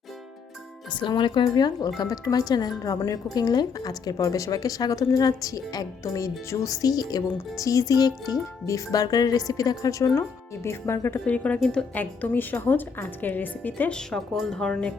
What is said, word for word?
আসসালামু আলাইকুম everyone, welcome back to my channel রমনের cooking life. আজকের পর্বে সবাইকে স্বাগতম জানাচ্ছি একদমই জুসি এবং চিজি একটি বিফ বার্গারের রেসিপি দেখার জন্য। এই বিফ বার্গারটা তৈরি করা কিন্তু একদমই সহজ। আজকের রেসিপিতে সকল ধরনের